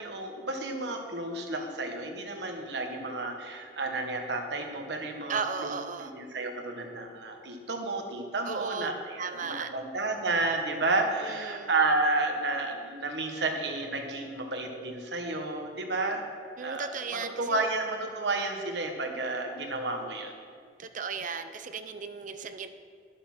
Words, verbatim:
Oo, basta yung mga close lang sa'yo, hindi naman laging mga, ah, nanay at tatay mo, pero yung mga Oo, close oo. din sa'yo katulad ng, ah, tito mo, tita mo Oo, na ayan tama. matanda na, 'di ba? Mhm. Ah, na na minsan, eh, naging mabait din sa'yo, 'di ba? Hmm, Ah, totoo 'yan matutuwa kasi 'yan matutuwa 'yan sila, eh, 'pag, ah, ginawa mo 'yun. Totoo 'yan, kasi ganyan din minsan gin